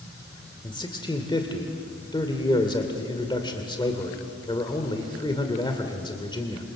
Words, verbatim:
In sixteen fifty, thirty years after the introduction of slavery, there were only three hundred Africans in Virginia.